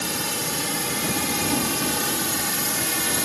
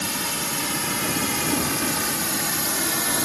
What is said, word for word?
(no speech)